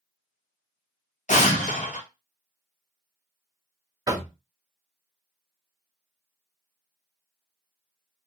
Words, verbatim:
(no speech)